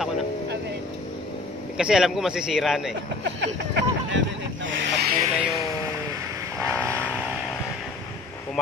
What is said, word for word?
Ako na. Kasi alam ko masisira na eh. Tapos na yung